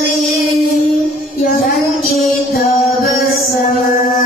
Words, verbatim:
yang kita bersama.